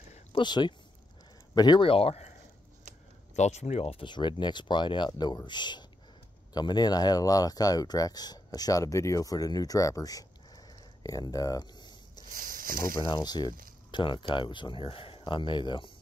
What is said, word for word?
We'll see. But here we are. Thoughts from the office. Redneck Sprite Outdoors. Coming in, I had a lot of coyote tracks. I shot a video for the new trappers. And uh, I'm hoping I don't see a ton of coyotes on here. I may, though.